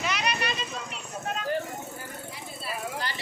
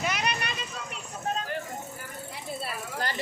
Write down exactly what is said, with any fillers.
Tara natin po, mix ko lang.